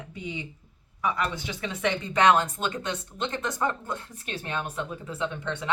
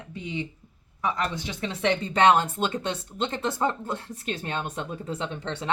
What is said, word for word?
be, I was just going to say be balanced. Look at this, look at this, excuse me, I almost said look at this up in person.